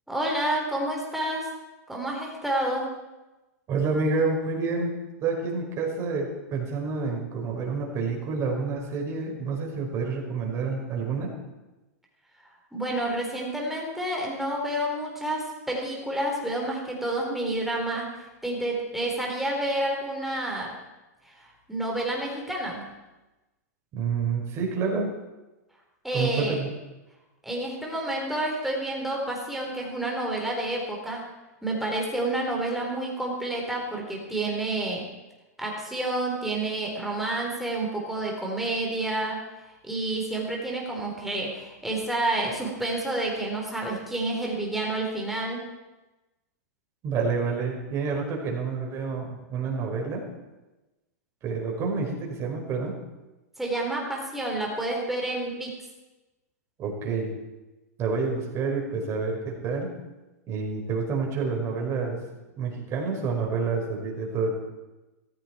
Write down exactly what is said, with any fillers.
Hola, ¿cómo estás? ¿Cómo has estado? Hola amiga, muy bien. Estaba aquí en mi casa eh, pensando en cómo ver una película o una serie. No sé si me podrías recomendar alguna. Bueno, recientemente no veo muchas películas, veo más que todos mini dramas. ¿Te interesaría ver alguna novela mexicana? Mm, sí, claro. ¿Cómo cuáles? Eh, en este momento estoy viendo Pasión, que es una novela de época. Me parece una novela muy completa porque tiene acción, tiene romance, un poco de comedia y siempre tiene como que ese suspenso de que no sabes quién es el villano al final. Vale, vale. Tiene rato que no me veo una novela, pero ¿cómo me dijiste que se llama? Perdón. Se llama Pasión, la puedes ver en VIX. Ok, la voy a buscar y pues a ver qué tal. ¿Y te gustan mucho las novelas mexicanas o novelas así de todo?